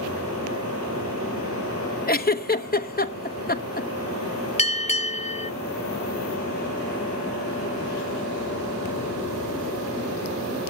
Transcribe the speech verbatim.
(no speech)